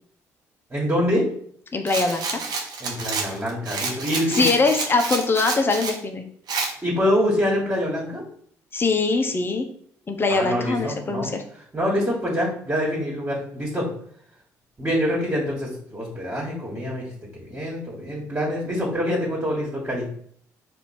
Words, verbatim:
¿En dónde? En Playa Blanca. En Playa Blanca. ¿Y, y, si eres afortunada te salen destino. ¿Y puedo bucear en Playa Blanca? Sí, sí. En Playa ah, Blanca no, se puede no. bucear. No, listo, pues ya, ya definí el lugar. Listo. Bien, yo creo que ya entonces hospedaje, comida, me dijiste que bien, todo bien, planes. Listo, creo que ya tengo todo listo, Cari.